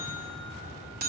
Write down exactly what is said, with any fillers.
(no speech)